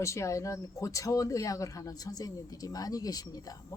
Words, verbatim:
러시아에는 고차원 의학을 하는 선생님들이 많이 계십니다.